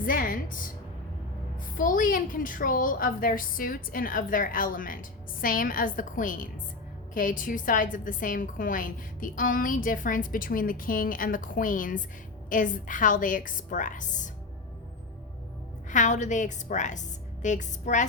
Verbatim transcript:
present fully in control of their suits and of their element, same as the queens. Okay, two sides of the same coin. The only difference between the king and the queens is how they express. How do they express? They express